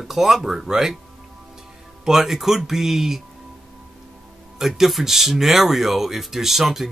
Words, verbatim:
clobber it, right? But it could be a different scenario if there's something